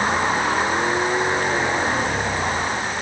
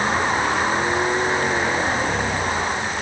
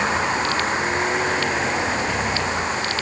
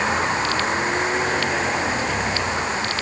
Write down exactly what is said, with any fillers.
(no speech)